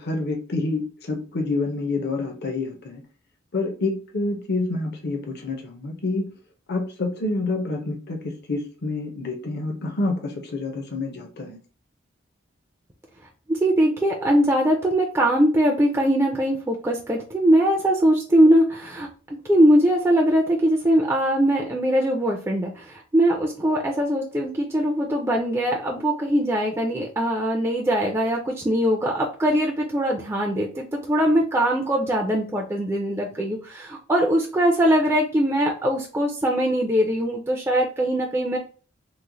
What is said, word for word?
हर व्यक्ति ही सबके जीवन में ये दौर आता ही आता है। पर एक चीज़ मैं आपसे ये पूछना चाहूँगा कि आप सबसे ज़्यादा प्राथमिकता किस चीज़ में देते हैं और कहाँ आपका सबसे ज़्यादा समय जाता है? जी देखिए अ, ज़्यादा तो मैं काम पे अभी कहीं न कहीं फ़ोकस करती हूँ। मैं ऐसा सोचती हूँ ना कि मुझे ऐसा लग रहा था कि जैसे अ, मैं मेरा जो बॉयफ्रेंड है, मैं उसको ऐसा सोचती हूँ कि चलो वो तो बन गया है, अब वो कहीं जाएगा नहीं अ, नहीं जाएगा या कुछ नहीं होगा, अब करियर पे थोड़ा ध्यान देते। तो थोड़ा मैं काम को अब ज़्यादा इम्पोर्टेंस देने लग गई हूँ और उसको ऐसा लग रहा है कि मैं उसको समय नहीं दे रही हूँ, तो शायद कहीं न कहीं मैं